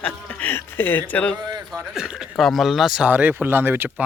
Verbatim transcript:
ਤੇ ਚਲੋ ਕਮਲ ਨਾ ਸਾਰੇ ਫੁੱਲਾਂ ਦੇ ਵਿੱਚ